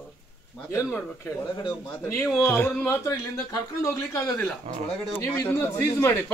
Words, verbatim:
ಏನ್ ಮಾಡ್ಬೇಕು ಹೇಳಿ? ನೀವು ಅವ್ರನ್ನ ಮಾತ್ರ ಇಲ್ಲಿಂದ ಕರ್ಕೊಂಡು ಹೋಗ್ಲಿಕ್ಕೆ ಆಗೋದಿಲ್ಲ. ನೀವು ಇದನ್ನ ಸೀಸ್ ಮಾಡಿ.